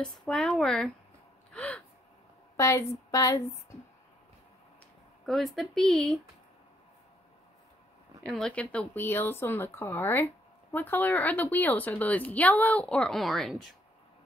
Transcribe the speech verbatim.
This flower. Buzz, buzz. Goes the bee. And look at the wheels on the car. What color are the wheels? Are those yellow or orange?